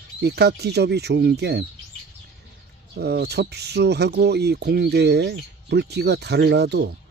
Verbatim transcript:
이 카키접이 좋은 게 어, 접수하고 이 공대에 붉기가 달라도